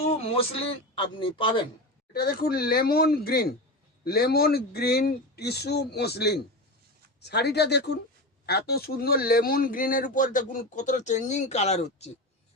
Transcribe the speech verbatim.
Muslin আপনি পাবেন। এটা দেখুন lemon green, lemon green tissue muslin. শাড়িটা দেখুন এত সুন্দর লেমন গ্রিনের উপর দেখুন কতটা চেঞ্জিং কালার হচ্ছে।